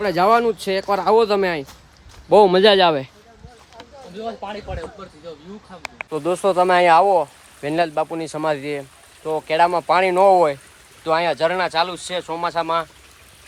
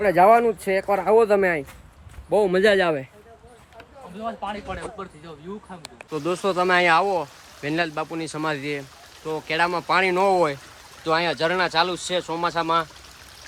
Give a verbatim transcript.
આપણે જવાનું જ છે, એકવાર આવો તમે અહીં, બહુ મજા જ આવે. તો દોસ્તો તમે અહીંયા આવો ભીમલાલ બાપુની સમાધિ, તો કેળામાં પાણી ન હોય તો અહીંયા ઝરણા ચાલુ જ છે ચોમાસામાં.